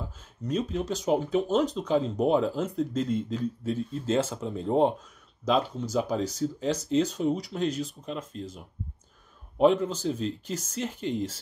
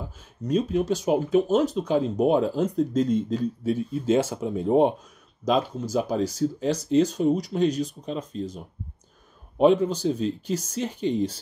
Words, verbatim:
Minha opinião pessoal. Então, antes do cara ir embora, antes dele, dele, dele ir dessa para melhor, dado como desaparecido, esse foi o último registro que o cara fez. Ó. Olha para você ver, que ser que é esse?